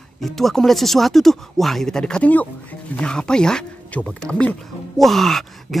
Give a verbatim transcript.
Itu aku melihat sesuatu tuh. Wah, yuk kita dekatin yuk. Ini apa ya? Coba kita ambil. Wah,